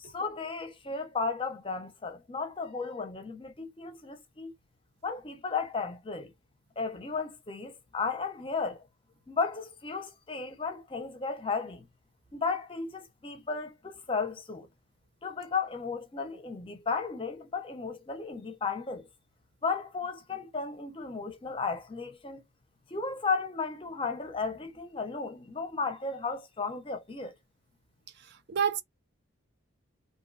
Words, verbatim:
So they share part of themselves, not the whole. Vulnerability feels risky when people are temporary. Everyone says, I am here, but just few stay when things get heavy. That teaches people to self soothe, to become emotionally independent, but emotionally independence. One force can turn into emotional isolation. Humans aren't meant to handle everything alone, no matter how strong they appear. That's